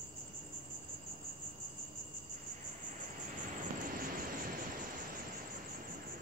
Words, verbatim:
(no speech)